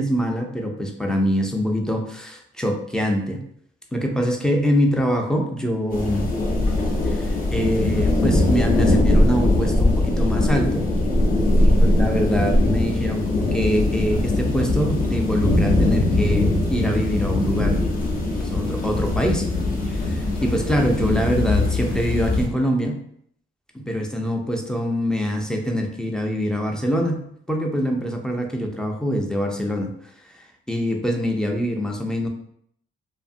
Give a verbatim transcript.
es mala, pero pues para mí es un poquito choqueante. Lo que pasa es que en mi trabajo yo eh, pues me, me ascendieron a un puesto un poquito más alto y pues la verdad me dijeron como que eh, este puesto te involucra tener que ir a vivir a un lugar, pues, otro, otro país. Y pues claro, yo la verdad siempre he vivido aquí en Colombia, pero este nuevo puesto me hace tener que ir a vivir a Barcelona, porque pues la empresa para la que yo trabajo es de Barcelona y pues me iría a vivir más o menos